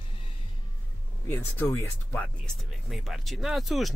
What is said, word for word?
Więc tu jest ładnie z tym jak najbardziej. No a cóż,